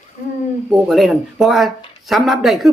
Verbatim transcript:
ปู่ก็เลยนั่นเพราะว่าสำหรับได้คือ